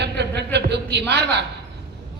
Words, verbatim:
ડબડબ ડબડબ ડૂબકી મારવા